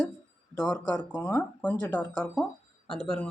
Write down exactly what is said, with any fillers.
டார்க்காக இருக்குங்க, கொஞ்சம் டார்க்காக இருக்கும். அது பாருங்கள்,